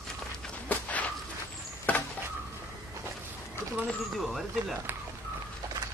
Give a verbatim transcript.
വന്നിട്ട് തിരിച്ചു പോ, വരത്തില്ല.